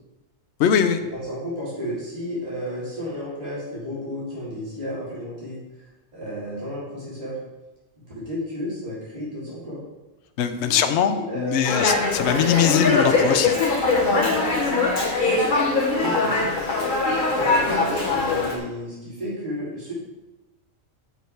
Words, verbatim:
Oui, oui, oui. Dans un coup, parce que si, heu, si on met en place des robots qui ont des I A implémentées, heu, dans leur processeur, peut-être que ça va créer d'autres emplois. Même même Et si, sûrement, mais heu, ça ça va minimiser le nombre d'emplois aussi. et ce qui fait que ceux